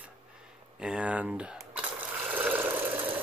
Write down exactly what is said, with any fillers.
and